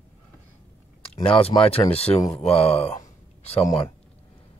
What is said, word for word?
Now it's my turn to sue uh, someone.